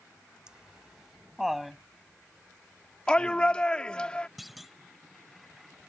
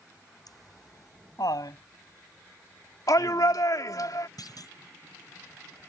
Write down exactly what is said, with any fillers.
Hi. Are you ready?